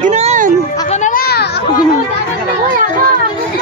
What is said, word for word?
Ginan! Ako na lang! Ako! Ako! Ako!